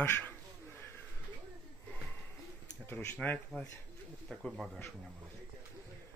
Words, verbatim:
Это ручная кладь. Такой багаж у меня будет.